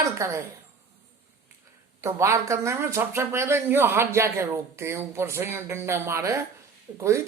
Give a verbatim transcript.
करे तो वार करने में सबसे पहले यूँ हाथ जाके रोकते हैं, ऊपर से यूँ डंडा मारे कोई